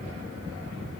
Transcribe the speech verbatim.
(no speech)